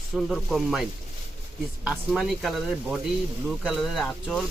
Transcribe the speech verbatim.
সুন্দর কম্বাইন আসমানি কালারের body, blue কালারের আঁচল,